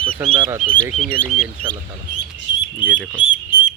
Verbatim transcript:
पसंद आ रहा तो देखेंगे, लेंगे इंशाल्लाह ताला। ये देखो